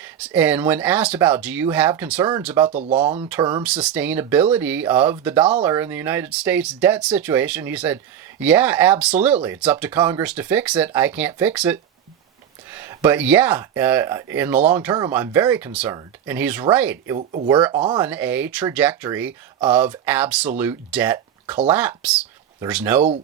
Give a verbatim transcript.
And when asked about, do you have concerns about the long-term sustainability of the dollar and the United States debt situation, he said, yeah, absolutely. It's up to Congress to fix it. I can't fix it. But yeah, uh, in the long term, I'm very concerned. And he's right. It, we're on a trajectory of absolute debt collapse. There's no